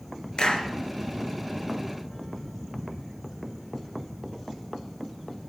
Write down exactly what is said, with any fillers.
(no speech)